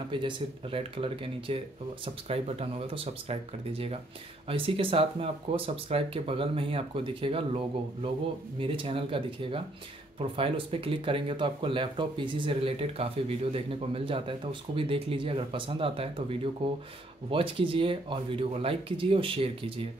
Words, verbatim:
यहाँ पे जैसे रेड कलर के नीचे सब्सक्राइब बटन होगा तो सब्सक्राइब कर दीजिएगा। और इसी के साथ में आपको सब्सक्राइब के बगल में ही आपको दिखेगा लोगो लोगो मेरे चैनल का दिखेगा प्रोफाइल, उस पर क्लिक करेंगे तो आपको लैपटॉप पीसी से रिलेटेड काफ़ी वीडियो देखने को मिल जाता है, तो उसको भी देख लीजिए। अगर पसंद आता है तो वीडियो को वॉच कीजिए और वीडियो को लाइक कीजिए और शेयर कीजिए।